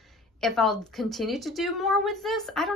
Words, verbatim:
If I'll continue to do more with this, I don't